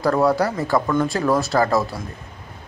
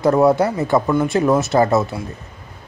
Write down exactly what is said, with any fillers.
తర్వాత మీకు అప్పటి నుంచి లోన్ స్టార్ట్ అవుతుంది.